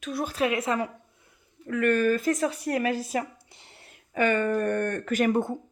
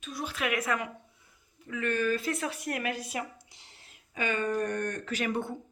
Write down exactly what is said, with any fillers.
toujours très récemment, Le Fée sorcier et magicien, euh, que j'aime beaucoup.